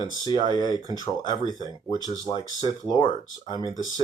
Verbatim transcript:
and C I A control everything, which is like Sith Lords. I mean, the Sith